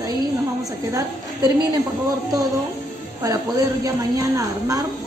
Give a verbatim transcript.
Ahí nos vamos a quedar. Terminen por favor todo para poder ya mañana armar.